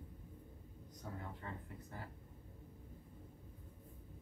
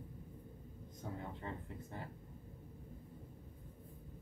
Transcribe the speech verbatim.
Somehow try to fix that.